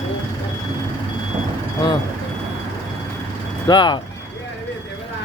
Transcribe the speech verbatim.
เออก็